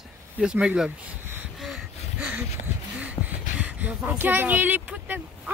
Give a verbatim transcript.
Yes, my gloves. You can't really put them on.